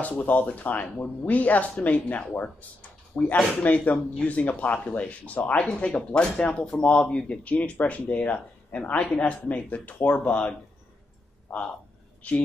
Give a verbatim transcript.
with all the time. When we estimate networks, we estimate them using a population. So I can take a blood sample from all of you, get gene expression data, and I can estimate the Tor bug uh,